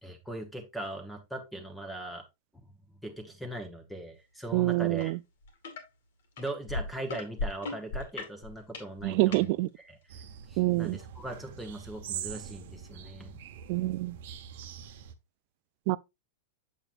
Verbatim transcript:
えーこういう結果になったっていうのまだ出てきてないので、うその中で、ん。ど、じゃあ海外見たらわかるかっていうと、そんなこともないと思うので、うん。なんでそこがちょっと今すごく難しいんですよね。うん。まあ